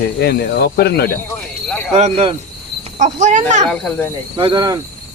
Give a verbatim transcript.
Of করেন না এটা, করেন দেন, অফ করেন না, লাল খাল দেন, নাই ধরেন।